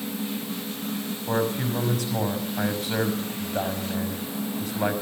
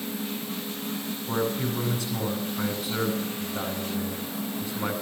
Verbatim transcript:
For a few moments more, I observed the dining room, whose light